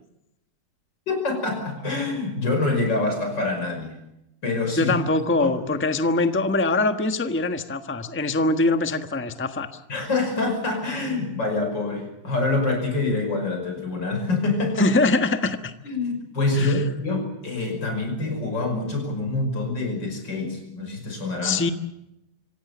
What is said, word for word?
Yo no llegaba a estafar a nadie, pero Yo sí. tampoco, porque en ese momento, hombre, ahora lo pienso y eran estafas. En ese momento yo no pensaba que fueran estafas. Vaya pobre. Ahora lo practica y dirá igual delante del tribunal. Pues yo, yo, eh, también te jugaba mucho con un montón de, de skates. No sé si te sonarán. Sí,